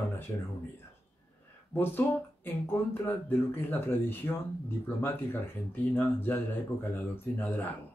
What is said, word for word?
Naciones Unidas. Votó en contra de lo que es la tradición diplomática argentina ya de la época de la doctrina Drago.